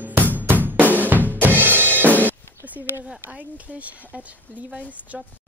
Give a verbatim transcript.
Das hier wäre eigentlich Ed Levi's Job.